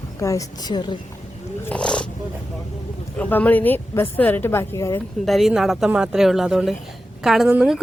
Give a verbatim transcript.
Cherry. അപ്പം നമ്മളിനി bus കയറിയിട്ട് ബാക്കി കാര്യം എന്തായാലും ഈ നടത്തം മാത്രമേ ഉള്ളൂ. അതുകൊണ്ട് കാണുന്നത് നിങ്ങൾക്ക്